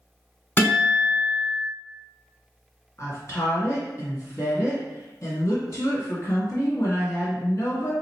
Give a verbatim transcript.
I've taught it and fed it and looked to it for company when I had nobody.